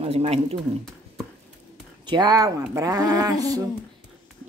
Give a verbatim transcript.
Umas imagens muito ruins. Tchau, um abraço.